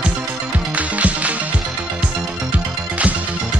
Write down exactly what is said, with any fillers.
(no speech)